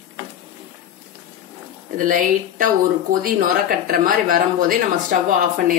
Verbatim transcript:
இது லைட்டா ஒரு கொதி நொர கட்டுற மாதிரி வரும்போதே நம்ம ஸ்டவ் ஆஃப் பண்ணி